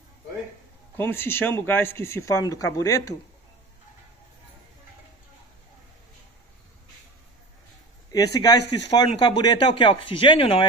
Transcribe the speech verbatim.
Oi? Como se chama o gás que se forma do carbureto? Esse gás que se forma no carbureto é o que? Oxigênio, não é?